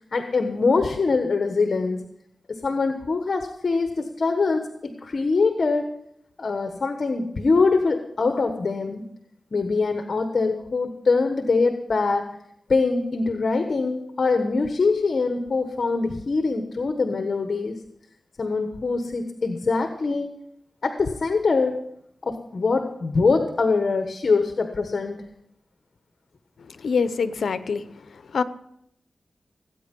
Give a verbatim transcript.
And emotional resilience, someone who has faced struggles, it created uh, something beautiful out of them. Maybe an author who turned their pa- pain into writing, or a musician who found healing through the melodies, someone who sits exactly at the center of what both our uh, shoes represent. Yes, exactly. Uh,